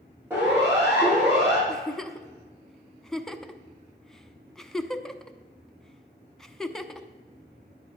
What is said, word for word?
(no speech)